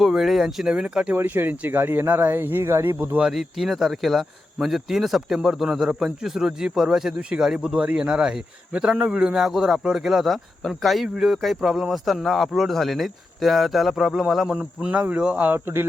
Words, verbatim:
वेळे यांची नवीन काठेवाडी शेळींची गाडी येणार आहे। ही गाडी बुधवारी तीन तारखेला म्हणजे तीन सप्टेंबर दोन हजार पंचवीस रोजी परवाच्या दिवशी गाडी बुधवारी येणार आहे। मित्रांनो, व्हिडिओ मी अगोदर अपलोड केला होता, पण काही व्हिडिओ काही प्रॉब्लेम असताना अपलोड झाले नाहीत, त्या त्याला प्रॉब्लेम आला म्हणून पुन्हा व्हिडिओ ऑटो डिलीट